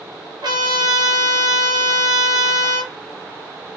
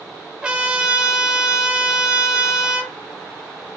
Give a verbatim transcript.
(no speech)